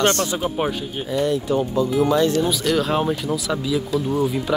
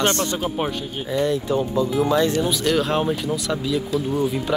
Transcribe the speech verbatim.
Vai passar com a Porsche aqui. É, então, o bagulho mais... Eu, não, eu realmente não sabia quando eu vim pra